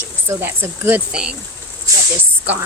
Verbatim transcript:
to. So that's a good thing that this scarf